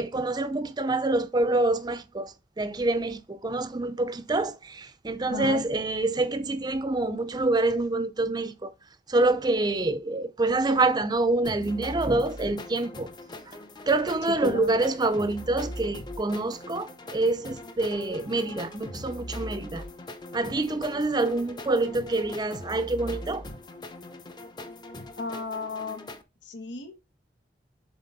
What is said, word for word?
conocer un poquito más de los pueblos mágicos de aquí de México. Conozco muy poquitos, entonces eh, sé que sí tiene como muchos lugares muy bonitos México, solo que pues hace falta, ¿no? Una, el dinero, dos, el tiempo. Creo que uno de los lugares favoritos que conozco es este Mérida, me gustó mucho Mérida. ¿A ti, tú conoces algún pueblito que digas, ay, qué bonito? Uh, sí,